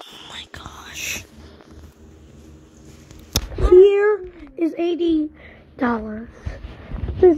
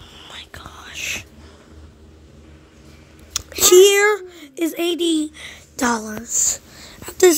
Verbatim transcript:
Oh my gosh. Here is eighty dollars. This